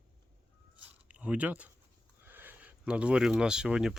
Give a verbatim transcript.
гудять. На дворі у нас сьогодні